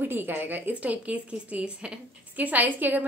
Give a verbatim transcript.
ठीक आएगा। इस टाइप की इसकी स्लीव्स हैं। इसके साइज की अगर